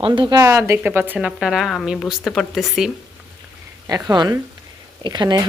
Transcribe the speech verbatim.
অন্ধকার দেখতে পাচ্ছেন আপনারা, আমি বুঝতে পারতেছি। এখন এখানে